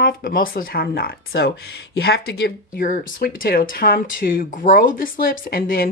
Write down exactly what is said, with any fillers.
off, but most of the time not. So you have to give your sweet potato time to grow this lips, and then